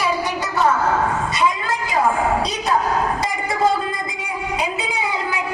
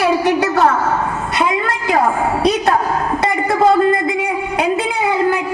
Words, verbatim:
എടുത്തിട്ട് പോ. ഹെൽമെറ്റോ? ഈ തൊട്ടടുത്ത് പോകുന്നതിന് എന്തിനാ ഹെൽമെറ്റ്?